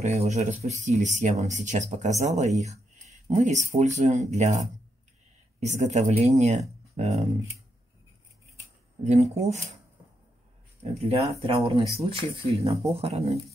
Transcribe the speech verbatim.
которые уже распустились, я вам сейчас показала их, мы используем для изготовления э, венков для траурных случаев или на похороны.